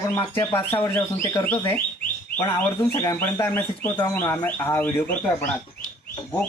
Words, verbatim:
पण मागच्या पाच सहा वर्षापासून ते करतोच आहे, पण आवर्जून सगळ्यांपर्यंत हा मेसेज पोहोचवा म्हणून आम्ही हा व्हिडिओ करतोय. आपण आज गो